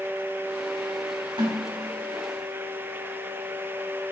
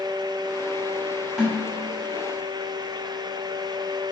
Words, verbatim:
(no speech)